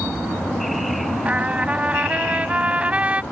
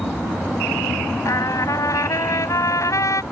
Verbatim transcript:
(no speech)